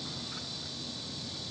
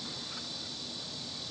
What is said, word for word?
(no speech)